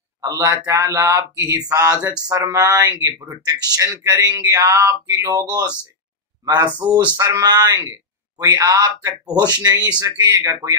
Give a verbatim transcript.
अल्लाह ताला आपकी हिफाजत फरमाएंगे, प्रोटेक्शन करेंगे, आपके लोगों से महफूज फरमाएंगे। कोई आप तक पहुंच नहीं सकेगा, कोई